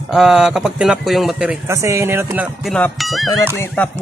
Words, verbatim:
uh, kapag tinap ko yung battery. Kasi hindi na tinap, tinap so try natin itap